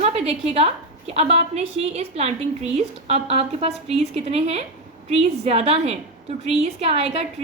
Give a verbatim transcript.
यहाँ पे देखिएगा कि अब आपने शी इज़ प्लांटिंग ट्रीज, अब आपके पास ट्रीज़ कितने हैं, ट्रीज़ ज़्यादा हैं, तो ट्रीज़ क्या आएगा,